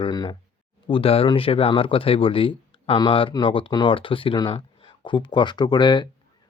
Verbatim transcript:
না। উদাহরণ হিসেবে আমার কথাই বলি, আমার নগদ কোনো অর্থ ছিল না। খুব কষ্ট করে